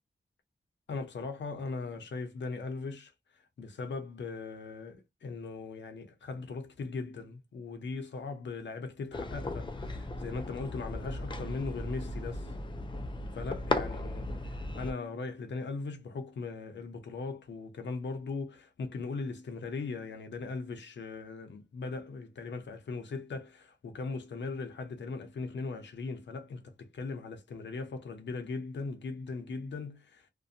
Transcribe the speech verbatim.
انا بصراحه انا شايف داني الفيش بسبب آه، انه يعني خد بطولات كتير جدا، ودي صعب لعيبه كتير تحققها. زي ما انت ما قلت، ما عملهاش اكتر منه غير ميسي بس. فلا يعني انا رايح لداني الفيش بحكم البطولات، وكمان برضو ممكن نقول الاستمراريه. يعني داني الفيش آه، بدأ تقريبا في ألفين وستة وكان مستمر لحد تقريبا ألفين واتنين وعشرين. فلا انت بتتكلم على استمراريه فتره كبيره جدا جدا جدا.